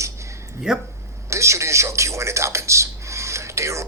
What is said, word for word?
Yep. This shouldn't shock you when it happens. They